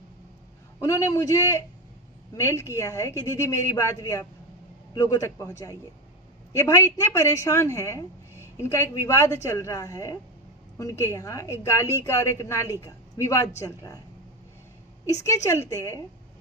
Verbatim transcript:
उन्होंने मुझे मेल किया है कि दीदी मेरी बात भी आप लोगों तक पहुंचाइए। ये भाई इतने परेशान हैं, इनका एक विवाद चल रहा है, उनके यहाँ एक गाली का और एक नाली का विवाद चल रहा है। इसके चलते